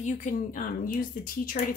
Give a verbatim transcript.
You can um, use the T-chart